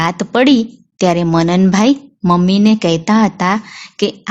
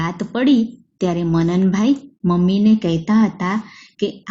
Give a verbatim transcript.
રાત પડી ત્યારે મનનભાઈ મમ્મીને કહેતા હતા કે